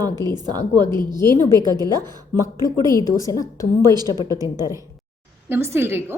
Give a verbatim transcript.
ಆಗಲಿ ಸಾಗು ಆಗಲಿ ಏನೂ ಬೇಕಾಗಿಲ್ಲ. ಮಕ್ಕಳು ಕೂಡ ಈ ದೋಸೆನ ತುಂಬ ಇಷ್ಟಪಟ್ಟು ತಿಂತಾರೆ. ನಮಸ್ತೆ ಎಲ್ರಿಗೂ.